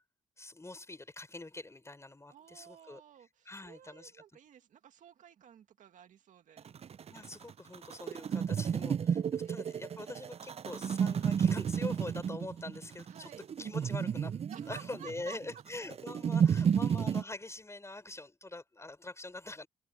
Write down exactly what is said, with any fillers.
す猛スピードで駆け抜けるみたいなのもあって、すごくああ、それはい、楽しかはった。なんかいいです。なんか爽快感とかがありそうで。いや、すごくほんとそういう形でもう、ただね、やっぱ私も結構三半規管強い方だと思ったんですけど、ちょっとはい。気持ち悪くなったので、まあまあ、まあまあ、あの、激しめなアクショントラアトラクションだったか